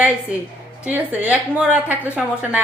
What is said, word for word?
ঠিক আছে, এক মোড়া থাকলে সমস্যা না।